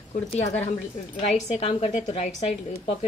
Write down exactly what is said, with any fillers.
कुर्ती अगर हम राइट से काम करते हैं तो राइट साइड पॉकेट